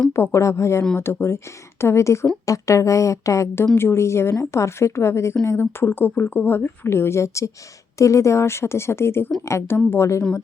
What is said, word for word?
পকোড়া ভাজার মতো করে। তবে দেখুন একটার গায়ে একটা একদম জড়িয়ে যাবে না, পারফেক্টভাবে দেখুন একদম ফুলকো ফুলকোভাবে ফুলেও যাচ্ছে। তেলে দেওয়ার সাথে সাথেই দেখুন একদম বলের মতো